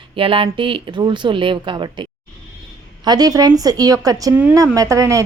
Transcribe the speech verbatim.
ఎలాంటి రూల్స్ లేవు కాబట్టి. అది ఫ్రెండ్స్ ఈ యొక్క చిన్న మెథడ్ అనేది